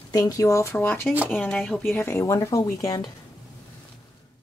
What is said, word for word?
Thank you all for watching, and I hope you have a wonderful weekend.